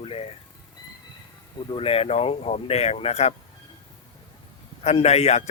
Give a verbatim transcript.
ดูแลผู้ดูแลน้องหอมแดงนะครับท่านใดอยาก